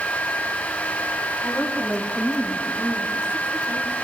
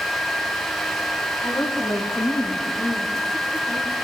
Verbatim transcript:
I look like a